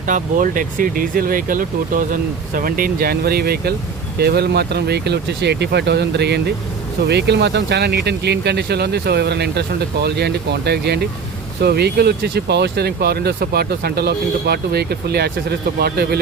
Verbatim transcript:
Top bolt ఎక్సీ diesel vehicle two thousand seventeen జనవరి vehicle. కేవలం మాత్రం vehicle వచ్చేసి ఎయిటీ ఫైవ్ థౌసండ్ తిరిగింది. సో వెహికల్ మాత్రం చాలా నీట్ అండ్ క్లీన్ కండిషన్లో ఉంది. సో ఎవరైనా ఇంట్రెస్ట్ ఉంటే కాల్ చేయండి, కాంటాక్ట్ చేయండి. సో వెహికల్ వచ్చేసి పవర్ స్టీరింగ్, పవర్ విండోస్తో పాటు సెంటర్ లాకింగ్తో పాటు వెహికల్ ఫుల్లీ యాక్సెసరీస్తో పాటు